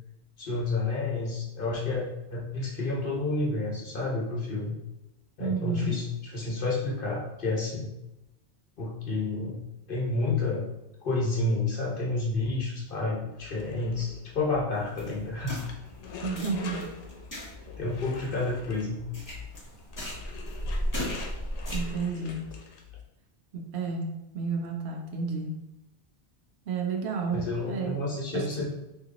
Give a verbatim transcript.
Senhor dos Anéis, eu acho que é, é porque eles criam todo um universo, sabe, pro filme. É, então, é Uhum. difícil, tipo assim, só explicar que é assim, porque tem muita coisinha aí, sabe? Tem uns bichos, pai, diferentes, tipo Avatar também, tá? Tem um pouco de cada coisa. Entendi. É, meio Avatar, entendi. É legal. Mas eu não, eu É, não assisti, a não ser